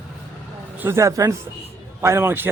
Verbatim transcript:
చూసారు ఫ్రెండ్స్, పైన మనకి